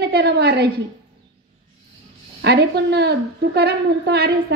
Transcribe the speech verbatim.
त्याला मारायची. अरे पण तुकाराम म्हणतो, अरे